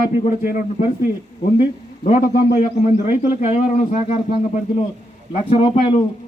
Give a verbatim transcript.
కూడా చేయనటువంటి పరిస్థితి ఉంది. నూట తొంభై ఒక్క మంది రైతులకు ఐవరణ సహకార సంఘ పరిధిలో లక్ష రూపాయలు